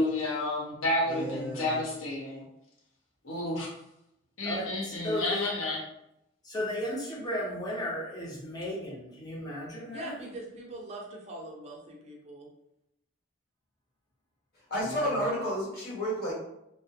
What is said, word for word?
You know, that would have been Yeah. devastating. Oof. Uh, so Mm-mm-mm. No, no, the no. so the Instagram winner is Megan. Can you imagine Yeah, that? because people love to follow wealthy people. I saw an Yeah. article, she worked like